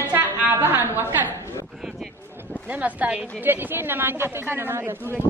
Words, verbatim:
abahan wakat nama sta je isin nama angkat nama